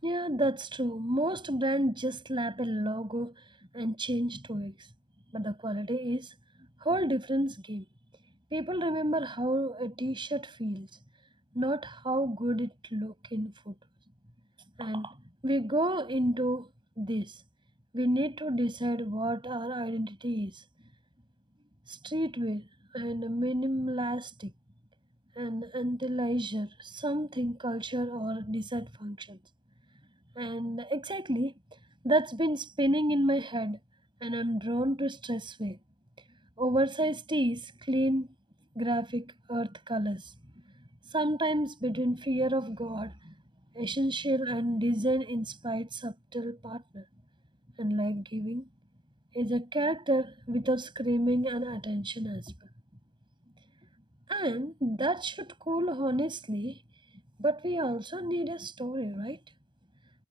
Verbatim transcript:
Yeah, that's true. Most brands just slap a logo and change tweaks, but the quality is whole different game. People remember how a t-shirt feels, not how good it look in photos. And we go into this. We need to decide what our identity is. Streetwear and minimalistic and anti-leisure, something culture or desired functions. And exactly, that's been spinning in my head, and I'm drawn to stresswear. Oversized tees, clean graphic earth colors. Sometimes between fear of God, essential and design inspired subtle partner, and like giving is a character without screaming and attention as well. And that should cool honestly, but we also need a story, right?